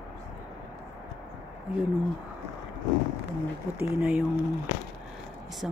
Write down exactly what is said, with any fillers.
Ayun o. Pumuputi na yung isang